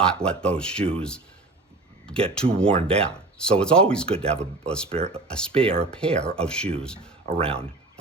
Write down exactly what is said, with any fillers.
not let those shoes get too worn down. So it's always good to have a, a, spare, a spare pair of shoes around